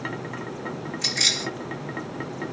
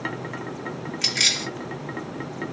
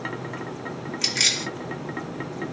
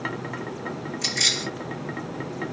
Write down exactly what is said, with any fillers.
(no speech)